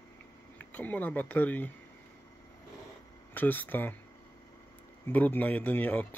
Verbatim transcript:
Komora baterii czysta, brudna jedynie od